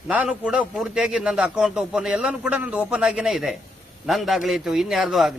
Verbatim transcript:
ನಾನು ಕೂಡ ಪೂರ್ತಿಯಾಗಿ ನಂದು ಅಕೌಂಟ್ ಓಪನ್ ಎಲ್ಲಾನು ಕೂಡ ನಂದು ಓಪನ್ ಆಗಿನೇ ಇದೆ, ನಂದಾಗ್ಲಿ ಇತ್ತು ಇನ್ಯಾರ್ದು ಆಗ್ಲಿ.